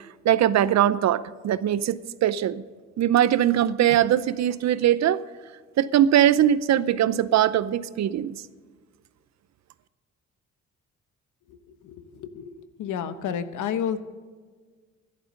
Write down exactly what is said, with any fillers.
like a background thought that makes it special. We might even compare other cities to it later. That comparison itself becomes a part of the experience. Yeah, correct. I al-